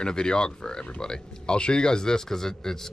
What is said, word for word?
and a videographer, everybody. I'll show you guys this because it, it's